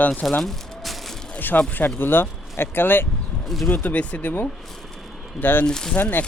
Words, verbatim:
আনসালাম সব শার্টগুলো এককালে দ্রুত বেছে দেব, যারা নিতে চান এক